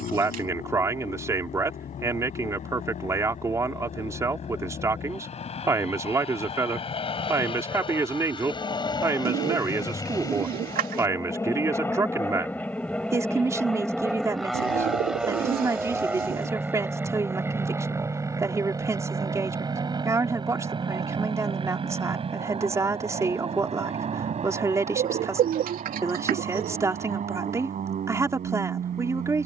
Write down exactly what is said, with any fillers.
laughing and crying in the same breath, and making a perfect Laocoon of himself with his stockings. I am as light as a feather. I am as happy as an angel. I am as merry as a schoolboy. I am as giddy as a drunken man. He has commissioned me to give you that message, and it is my duty, Lizzie, as your friend, to tell you my conviction that he repents his engagement. Gowran had watched the pony coming down the mountainside and had desired to see of what like was her ladyship's cousin. She said, starting up brightly, I have a plan. Will you agree